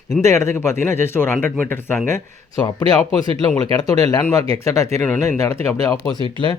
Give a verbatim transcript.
இந்த இடத்துக்கு பார்த்தீங்கன்னா ஜஸ்ட் ஒரு ஹண்ட்ரட் மீட்டர்ஸ் தாங்க. ஸோ அப்படியே ஆப்போசிட்டில் உங்களுக்கு இடத்தோடைய லேண்ட்மார்க் எக்ஸாக்டாக தெரியணும்னா இந்த இடத்துக்கு அப்படியே ஆப்போசிட்டில்